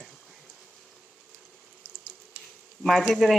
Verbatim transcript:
माझे जर